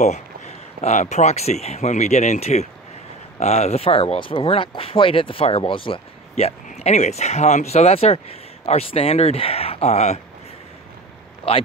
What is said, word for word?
uh, proxy when we get into uh, the firewalls. But we're not quite at the firewalls yet. Anyways, um, so that's our, our standard uh,